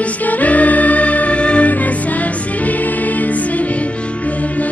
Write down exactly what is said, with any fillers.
Just gotta